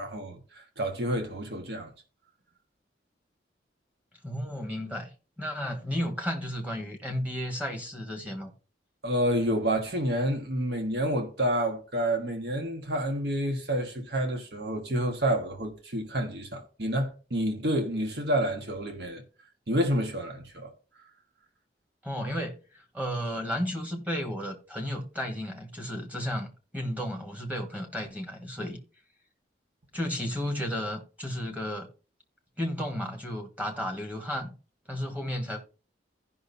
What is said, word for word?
然后找机会投球这样子。哦，明白。那你有看就是关于 N B A 赛事这些吗？呃，有吧？去年每年我大概每年他 N B A 赛事开的时候，季后赛我都会去看几场。你呢？你对你是在篮球里面的，你为什么喜欢篮球啊？哦，因为呃，篮球是被我的朋友带进来，就是这项运动啊，我是被我朋友带进来的，所以就起初觉得就是个运动嘛，就打打流流汗，但是后面才